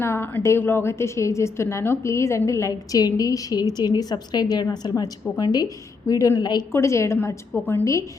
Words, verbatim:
నా day vlog అయితే share చేస్తున్నాను. ప్లీజ్ అండి లైక్ చేయండి, షేర్ చేయండి, సబ్స్క్రైబ్ చేయడం అసలు మర్చిపోకండి. వీడియోని లైక్ కూడా చేయడం మర్చిపోకండి.